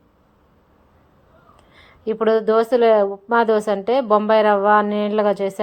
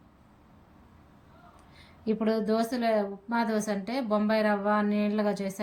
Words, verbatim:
ఇప్పుడు దోశలు ఉప్మా దోశ అంటే బొంబాయి రవ్వ నీళ్ళగా చేసే